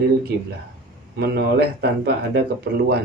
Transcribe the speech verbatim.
lil kiblah, menoleh tanpa ada keperluan.